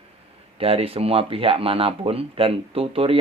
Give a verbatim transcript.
dari semua pihak manapun, dan tutorial